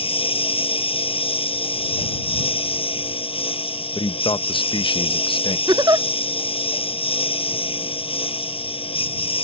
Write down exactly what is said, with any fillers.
But he thought the species extinct.